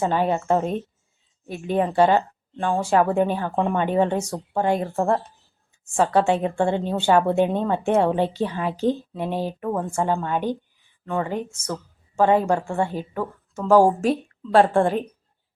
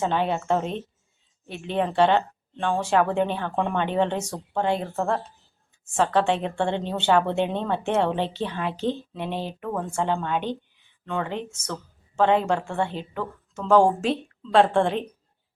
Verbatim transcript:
ಚೆನ್ನಾಗಿ ಆಗ್ತಾವ್ರಿ ಇಡ್ಲಿ ಅಂಕಾರ. ನಾವು ಸಾಬುದೆಣ್ಣೆ ಹಾಕೊಂಡು ಮಾಡಿವಲ್ರಿ ಸೂಪರ್ ಆಗಿರ್ತದ, ಸಖತ್ತಾಗಿರ್ತದ್ರಿ. ನೀವು ಸಾಬುದೆಣ್ಣೆ ಮತ್ತು ಅವಲಕ್ಕಿ ಹಾಕಿ ನೆನೆ ಇಟ್ಟು ಒಂದು ಸಲ ಮಾಡಿ ನೋಡಿರಿ, ಸೂಪರಾಗಿ ಬರ್ತದ. ಹಿಟ್ಟು ತುಂಬ ಉಬ್ಬಿ ಬರ್ತದ್ರಿ.